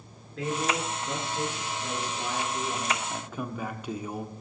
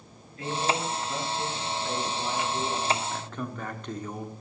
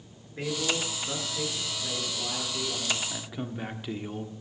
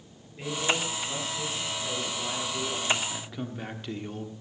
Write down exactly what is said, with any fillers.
I'd come back to the old